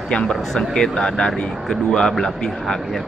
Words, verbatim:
yang bersengketa dari kedua belah pihak ya.